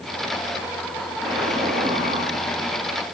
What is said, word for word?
(no speech)